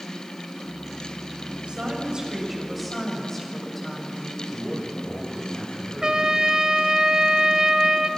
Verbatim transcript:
Simon's creature was silenced for the time.